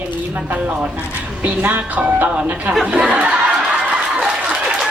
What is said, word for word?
อย่างนี้มาตลอดนะปีหน้าขอต่อนะคะ